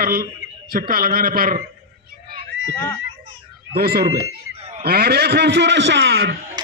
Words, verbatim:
छक्का लगाने पर दो सौ रुपए और एक खूबसूरत शॉट।